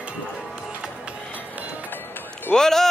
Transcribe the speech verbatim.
Voilà.